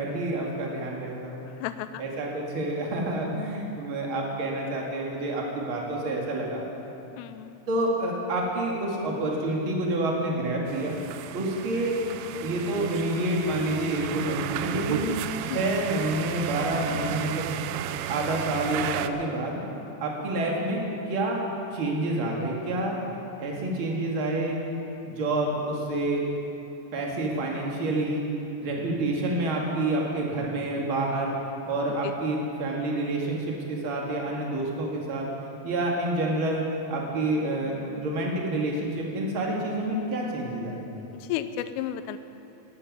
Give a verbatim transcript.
ही आपका ध्यान रहता। ऐसा कुछ म आप कहना चाहते हैं, मुझे आपकी बातों से ऐसा लगा। तो अ, आपकी उस अपॉर्च्युनिटी को जब आपने ग्रैब किया, उसके ये तो इमीडिएट मान लीजिए एक दो महीने की नहीं हुई, छह महीने, बारह महीने मतलब आधा साल, एक साल के बाद आपकी लाइफ में क्या चेंजेज़ आ गए? क्या ऐसी चेंजेज़ आए, जॉब उससे पैसे, फाइनेंशियली, रेपुटेशन में आपकी, आपके घर में, बाहर और जी। आपकी फैमिली रिलेशनशिप्स के साथ या अन्य दोस्तों के साथ या इन जनरल आपकी अ, रोमांटिक रिलेशनशिप, इन सारी चीज़ों में क्या चेंजेज़ आए? जी, एग्ज़ैक्टली मैं बताना